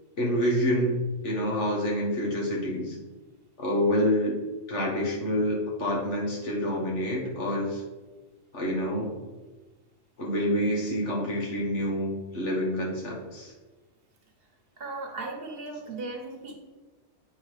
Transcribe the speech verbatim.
envision, you know, housing in future cities? Uh, will traditional apartments still dominate, or is, uh, you know, will we see completely new living concepts? Uh, I believe there will be